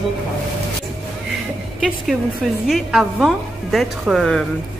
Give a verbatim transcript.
Qu'est-ce que vous faisiez avant d'être euh,